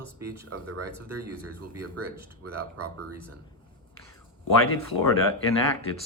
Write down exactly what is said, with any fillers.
Speech of the rights of their users will be abridged without proper reason. Why did Florida enact its